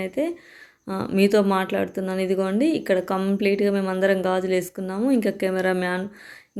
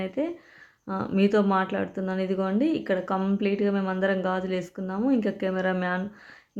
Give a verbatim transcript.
అయితే మీతో మాట్లాడుతున్నాను. ఇదిగోండి ఇక్కడ కంప్లీట్గా మేము అందరం గాజులు వేసుకున్నాము. ఇంకా కెమెరా మ్యాన్